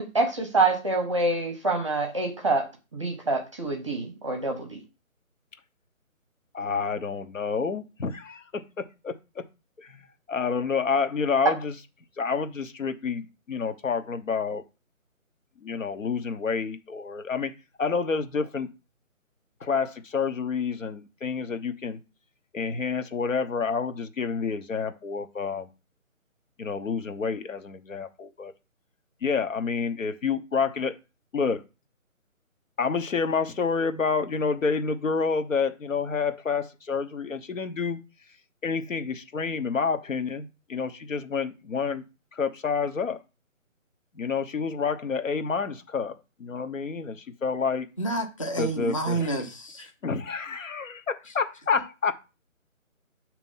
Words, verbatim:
exercise their way from a A cup, B cup to a D or a double D? I don't know. I don't know. I you know I was just I was just strictly you know talking about you know losing weight, or I mean I know there's different plastic surgeries and things that you can enhance, whatever. I was just giving the example of um, you know losing weight as an example, but yeah, I mean if you rocking it, look. I'm gonna share my story about, you know, dating a girl that, you know, had plastic surgery, and she didn't do anything extreme, in my opinion. You know, she just went one cup size up. You know, she was rocking the A minus cup. You know what I mean? And she felt like not the, the A minus.